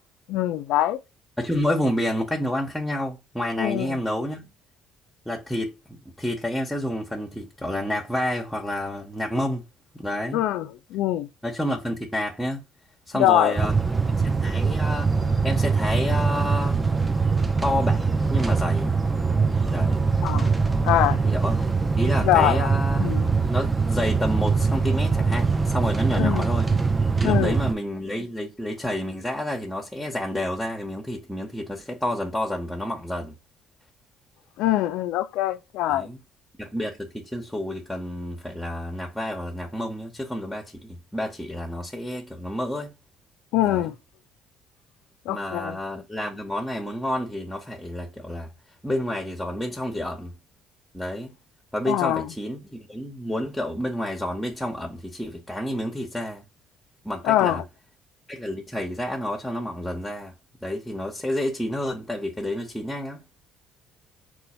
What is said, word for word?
Ừ, đấy. Nói chung mỗi vùng miền một cách nấu ăn khác nhau. Ngoài này như Ừ. em nấu nhá, là thịt thịt là em sẽ dùng phần thịt kiểu là nạc vai hoặc là nạc mông. Đấy, Ừ. Ừ. nói chung là phần thịt nạc nhá. Xong rồi Rồi. ờ, em sẽ thái ờ, em sẽ thái ờ, to bả nhưng mà dày. Đấy, À. hiểu không? Ý là Rồi. cái ờ, nó dày tầm một xăng ti mét chẳng hạn, xong rồi nó nhỏ nhỏ Ừ. thôi. Thì lúc đấy Ừ. mà mình lấy lấy lấy chày mình giã ra thì nó sẽ dàn đều ra cái miếng thịt, thì miếng thịt nó sẽ to dần to dần và nó mỏng dần. Ừ. Ừ. Ok. Rồi. Đấy, đặc biệt là thịt chiên xù thì cần phải là nạc vai hoặc là nạc mông nhé, chứ không được ba chỉ. Ba chỉ là nó sẽ kiểu nó mỡ ấy. Ừ. Đấy, Ok. mà làm cái món này muốn ngon thì nó phải là kiểu là bên ngoài thì giòn bên trong thì ẩm. Đấy, và bên trong phải À. chín, thì muốn muốn kiểu bên ngoài giòn bên trong ẩm thì chị phải cán cái miếng thịt ra bằng cách là À. cách là lấy chày giã nó cho nó mỏng dần ra. Đấy thì nó sẽ dễ chín hơn, tại vì cái đấy nó chín nhanh lắm.